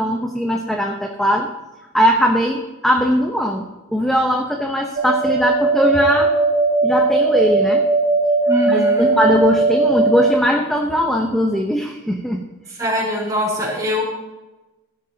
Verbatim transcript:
não consegui mais pegar no teclado, aí acabei abrindo mão. O violão que eu tenho mais facilidade porque eu já, já tenho ele, né? Hum. Mas o teclado eu gostei muito, gostei mais do que o violão, inclusive. Sério, nossa, eu